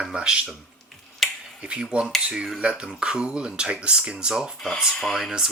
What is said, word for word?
and mash them. If you want to let them cool and take the skins off, that's fine as well.